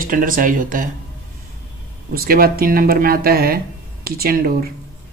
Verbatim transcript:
Standard size होता है। उसके बाद तीन नंबर में आता है किचन डोर।